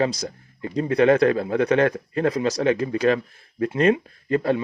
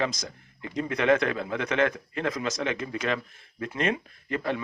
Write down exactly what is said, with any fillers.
خمسة، الجيم بتلاتة يبقى المدى تلاتة. هنا في المسألة الجيم بكام؟ باتنين، يبقى